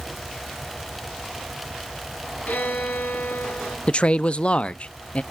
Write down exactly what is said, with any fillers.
The trade was large,